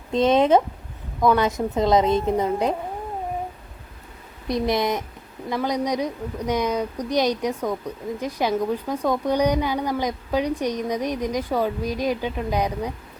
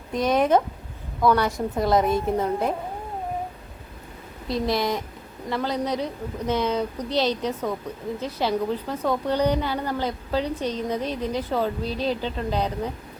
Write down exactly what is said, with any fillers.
പ്രത്യേകം ഓണാശംസകൾ അറിയിക്കുന്നുണ്ട്. പിന്നെ നമ്മൾ ഇന്നൊരു പുതിയ ഐറ്റം സോപ്പ് എന്ന് വെച്ചാൽ ശംഖുപുഷ്പം സോപ്പുകൾ തന്നെയാണ് നമ്മൾ എപ്പോഴും ചെയ്യുന്നത്. ഇതിൻ്റെ ഷോർട്ട് വീഡിയോ ഇട്ടിട്ടുണ്ടായിരുന്നു.